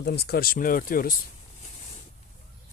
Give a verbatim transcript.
Aldığımız karışımla örtüyoruz.